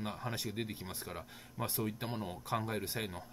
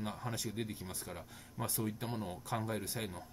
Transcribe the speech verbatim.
な話が出てきますから、まあ、そういったものを考える際の